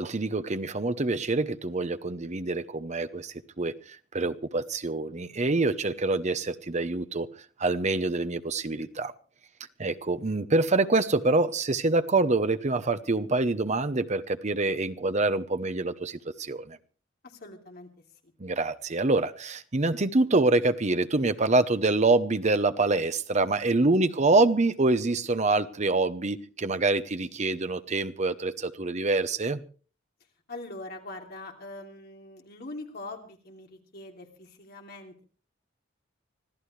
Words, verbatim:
Ti dico che mi fa molto piacere che tu voglia condividere con me queste tue preoccupazioni e io cercherò di esserti d'aiuto al meglio delle mie possibilità. Ecco, mhmm, per fare questo però, se sei d'accordo, vorrei prima farti un paio di domande per capire e inquadrare un po' meglio la tua situazione. Assolutamente sì. Grazie. Allora, innanzitutto vorrei capire, tu mi hai parlato dell'hobby della palestra, ma è l'unico hobby o esistono altri hobby che magari ti richiedono tempo e attrezzature diverse? Allora guarda, uhm, l'unico hobby che mi richiede fisicamente